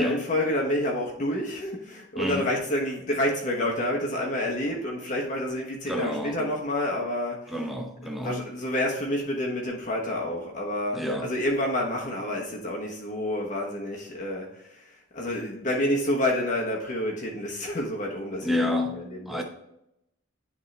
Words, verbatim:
Die Folge, dann bin ich aber auch durch und mhm. dann reicht es mir, glaube ich. Dann habe ich das einmal erlebt und vielleicht mache ich das irgendwie zehn genau. Jahre später nochmal, aber genau, genau. so wäre es für mich mit dem, mit dem Pride auch. Aber ja. also irgendwann mal machen, aber ist jetzt auch nicht so wahnsinnig, äh, also bei mir nicht so weit in der, in der Prioritätenliste, so weit oben, dass ich ja.